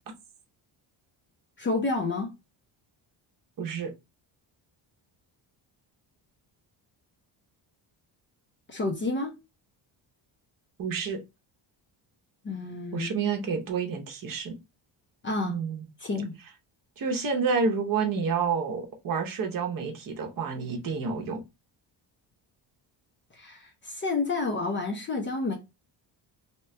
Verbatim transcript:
手表吗？不是。手机吗？不是。嗯，我是不是应该给多一点提示？嗯，请。就是现在，如果你要玩社交媒体的话，你一定要用。现在我要玩社交媒，